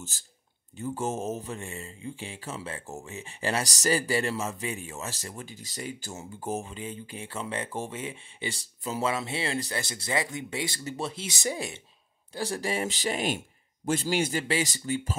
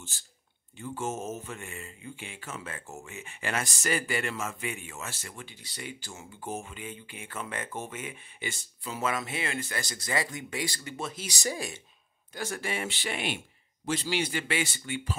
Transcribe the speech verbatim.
You go over there, you can't come back over here. And I said that in my video. I said, what did he say to him? You go over there, you can't come back over here. It's from what I'm hearing, it's, that's exactly basically what he said. That's a damn shame. Which means they're basically